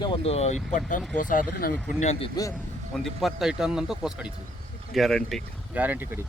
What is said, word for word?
ಒಂದು ಇಪ್ಪತ್ತು ಟನ್ ಕೋಸ ಆದರೆ ನಮಗೆ ಪುಣ್ಯ ಅಂತಿದ್ವಿ. ಒಂದು ಇಪ್ಪತ್ತೈದು ಟನ್ ಅಂತ ಕೋಸ ಕಡಿತೀವಿ. Guarantee guarantee ಕಡಿತೀವಿ.